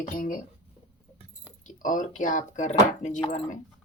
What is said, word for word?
देखेंगे कि और क्या आप कर रहे हैं अपने जीवन में।